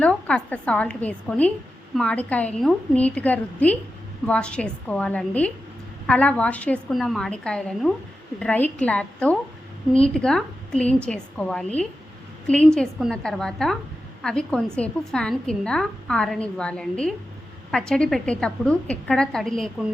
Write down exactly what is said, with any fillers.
లో కాస్త సాల్ట్ వేసుకొని మామిడికాయలను నీట్గా రుద్ది వాష్ చేసుకోవాలండి. అలా వాష్ చేసుకున్న మామిడికాయలను డ్రై క్లాత్తో నీట్గా క్లీన్ చేసుకోవాలి. క్లీన్ చేసుకున్న తర్వాత అవి కొంతసేపు ఫ్యాన్ కింద ఆరనివ్వాలండి. పచ్చడి పెట్టేటప్పుడు ఎక్కడ తడి లేకుండా